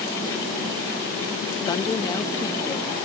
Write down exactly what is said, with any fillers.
Thunder now peaking.